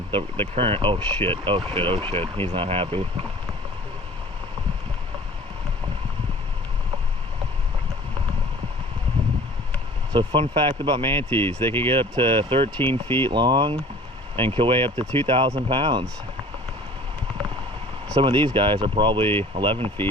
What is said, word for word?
The, the current, oh shit, oh shit, oh shit, he's not happy. So fun fact about manatees, they can get up to thirteen feet long and can weigh up to two thousand pounds. Some of these guys are probably eleven feet.